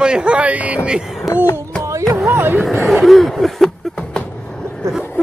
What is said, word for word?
My Heini! Oh, my Heini!